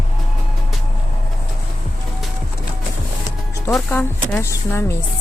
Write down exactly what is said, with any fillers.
Шторка теж на місці.